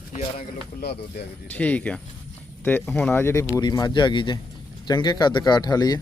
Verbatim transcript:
ਗਿਆਰਾਂ ਕਿਲੋ ਖੁੱਲਾ ਦੁੱਧ ਆ ਜੀ। ਠੀਕ ਆ। ਤੇ ਹੁਣ ਆ ਜਿਹੜੀ ਬੂਰੀ ਮੱਝ ਆ ਗਈ ਜੇ ਚੰਗੇ ਕੱਦ ਕਾਠ ਵਾਲੀ ਆ,